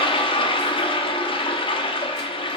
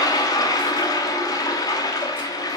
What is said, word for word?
(no speech)